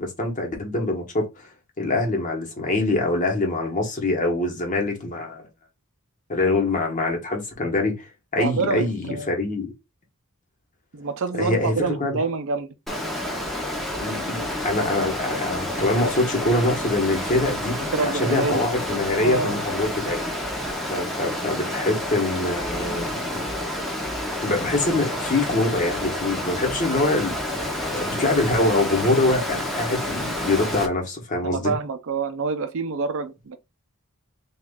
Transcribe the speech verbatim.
باستمتع جدا بماتشات الاهلي مع الاسماعيلي او الاهلي مع المصري او الزمالك مع خلينا نقول مع مع الاتحاد السكندري. مع اي بيراميدز اي كمان. فريق. ماتشات هي الزمالك مع هي فكره بيراميدز بقى. دايما جامده. انا انا أنا كمان ما اقصدش كوره، انا اقصد ان الفرق دي فرق عشان ليها جماهيريه. قواعد جماهيريه في المحافظات بتاعتها. ف- ف- فبتحس ان بحس ان في كوره يا اخي، في ما بحبش ان هو بتلعب الهوا او الجمهور هو قاعد بيرد على نفسه، فاهم انا قصدي؟ فاهمك اه ان هو يبقى فيه مدرج